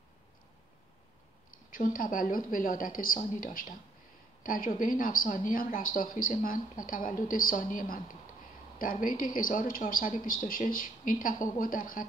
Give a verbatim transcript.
چون تولد ولادت ثانی داشتم. تجربه نفسانی هم رستاخیز من و تولد ثانی من بود. در بین هزار و چهارصد و بیست و شش این تفاوت در خط